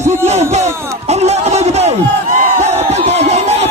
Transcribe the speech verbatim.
Setiap Allah Allah